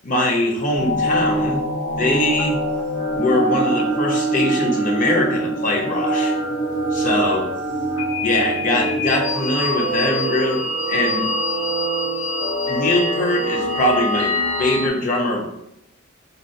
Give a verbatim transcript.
My hometown, they were one of the first stations in America to play Rush. So, yeah, got got familiar with them, really. And Neil Peart is probably my favorite drummer